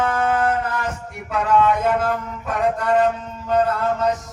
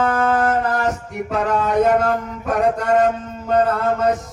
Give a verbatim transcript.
नास्ति परायणं परतरं रामस्य